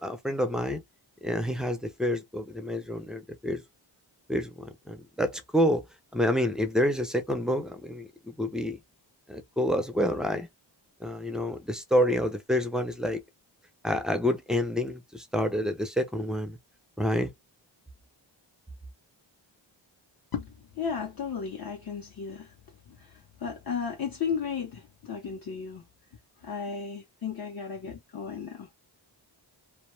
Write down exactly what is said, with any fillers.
a friend of mine. Yeah, he has the first book, the Maze Runner, the first first one, and that's cool. I mean, I mean, if there is a second book, I mean, it will be uh, cool as well, right? Uh, you know, the story of the first one is like a, a good ending to start the, the second one, right? Yeah, totally. I can see that. But uh, it's been great talking to you. I think I gotta get going now.